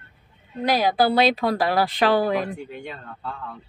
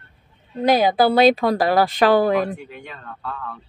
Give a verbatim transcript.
này ở tao mấy phong tặng là sâu em